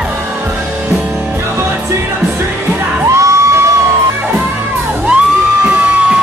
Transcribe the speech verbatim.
(no speech)